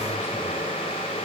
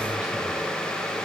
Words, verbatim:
(no speech)